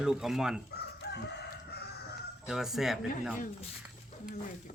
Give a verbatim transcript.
ลูกอัลมอนด์แต่ว่าแซ่บเลยพี่น้อง